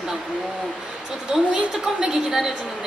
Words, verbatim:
너무 저도 너무 힌트 컴백이 기다려지는데